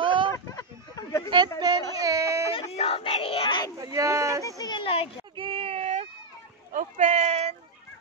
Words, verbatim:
It's many eggs. So many eggs. Yes. Gift. Open.